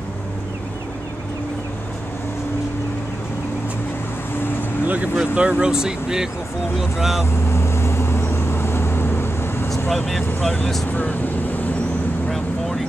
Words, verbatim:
Looking for a third row seat vehicle, four wheel drive. This private vehicle probably listed for around forty.